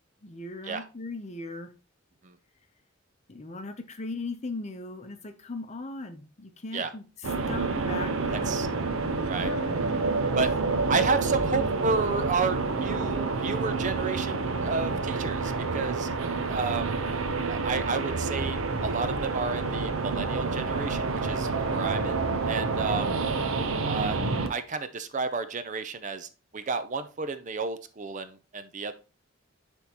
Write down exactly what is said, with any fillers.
year Yeah. after year. Mhm. You won't have to create anything new, and it's like, "Come on, you can't Yeah. be stuck back That's there." right. But I have some hope for our new newer generation of teachers because, um, I I would say a lot of them are in the millennial generation, which is where I'm in, and, um, uh, I kinda describe our generation as we got one foot in the old school and and the oth